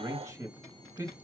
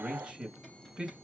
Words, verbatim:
Great ship.